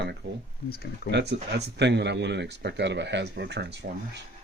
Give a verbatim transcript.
Kind of cool. It's kind of cool. That's a, that's the thing that I wouldn't expect out of a Hasbro Transformers.